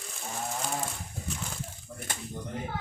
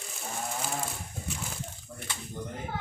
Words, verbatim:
อ่าไม่ได้กินตัวนี้